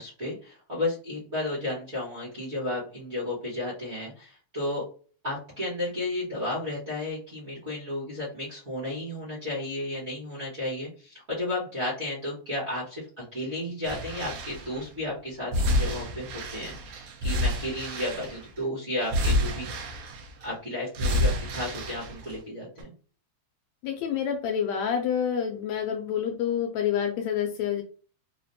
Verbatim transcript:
उस पे। और बस एक बात और जानना चाहूँगा कि जब आप इन जगहों पे जाते हैं, तो आपके अंदर क्या ये दबाव रहता है कि मेरे को इन लोगों के साथ मिक्स होना ही होना चाहिए या नहीं होना चाहिए? और जब आप जाते हैं तो क्या आप सिर्फ़ अकेले ही जाते हैं या आपके दोस्त भी आपके साथ इन जगहों पे होते हैं? कि मैं अकेले नहीं जा पाती हूँ, तो दोस्त या आपके जो भी आपकी लाइफ़ में जो आपके खास होते हैं, आप उनको लेके जाते हैं? देखिए, मेरा परिवार, अ, मैं अगर बोलूँ तो परिवार के सदस्य